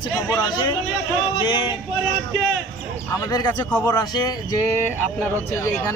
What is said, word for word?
খবর আসে যে আমাদের কাছে খবর আসে যে আপনার হচ্ছে যে এখানে